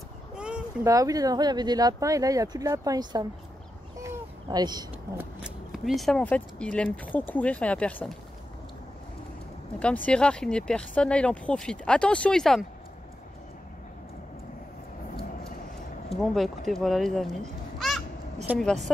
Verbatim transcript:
Bah oui, la dernière fois il y avait des lapins et là il n'y a plus de lapins, Issam. Allez, voilà. Lui, Issam, en fait, il aime trop courir quand il n'y a personne. Et comme c'est rare qu'il n'y ait personne, là il en profite. Attention, Issam! Bon bah écoutez, voilà les amis. Issam il va